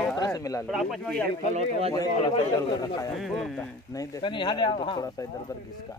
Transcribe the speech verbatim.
तरह से मिला लो, नहीं देखा थोड़ा सा इधर उधर घिसका